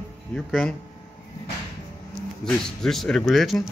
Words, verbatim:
you can this this regulation